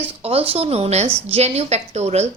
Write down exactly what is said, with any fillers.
is also known as genu pectoral